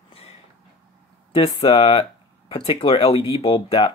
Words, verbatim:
This uh, particular L E D bulb that